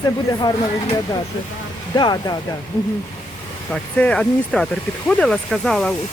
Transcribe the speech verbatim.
Це буде гарно виглядати. Так, так, так. Так, це адміністратор підходила, сказала,